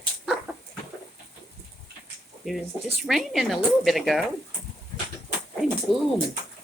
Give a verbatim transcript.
It was just raining a little bit ago. And boom,